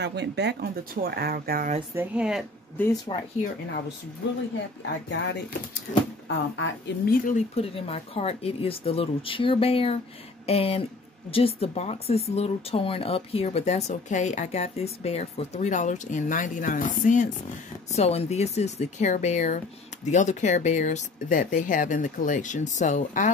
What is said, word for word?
I went back on the toy aisle, guys. They had this right here, and I was really happy I got it. Um, I immediately put it in my cart. It is the little Cheer Bear, and just the box is a little torn up here, but that's okay. I got this bear for three dollars and ninety-nine cents. So, and this is the Care Bear, the other Care Bears that they have in the collection. So I